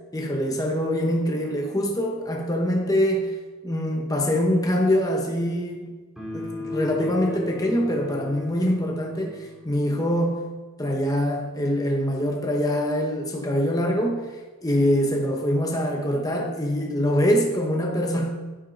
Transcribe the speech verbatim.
Híjole, es algo bien increíble. Justo actualmente mm, pasé un cambio así relativamente pequeño, pero para mí muy importante. Mi hijo traía, el, el mayor traía el- su cabello largo y se lo fuimos a cortar y lo ves como una persona.